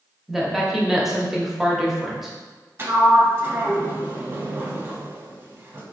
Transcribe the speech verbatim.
that Becky meant something far different. Oh, dang.